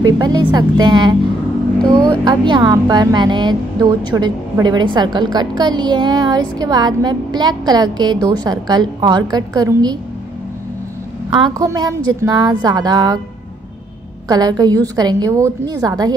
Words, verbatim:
Paper ले सकते हैं। तो अब यहाँ पर मैंने दो छोटे बड़े बड़े सर्कल कट कर लिए हैं और इसके बाद मैं ब्लैक कलर के दो सर्कल और कट करूँगी। आँखों में हम जितना ज़्यादा कलर का यूज़ करेंगे वो उतनी ज़्यादा ही